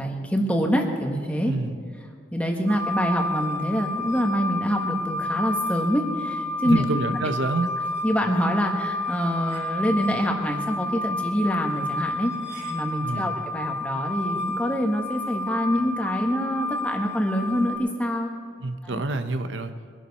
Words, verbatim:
Phải khiêm tốn đấy, kiểu như thế. Ừm. Thì đấy chính là cái bài học mà mình thấy là cũng rất là may mình đã học được từ khá là sớm ấy. Chứ Ừm, nếu công nhận mà khá là để sớm. như bạn nói là, ờ, lên đến đại học này, xong có khi thậm chí đi làm này chẳng hạn ấy, mà mình chưa học Ừm. được cái bài học đó thì có thể nó sẽ xảy ra những cái nó thất bại nó còn lớn hơn nữa thì sao? Ừm, Đấy. rõ ràng như vậy rồi.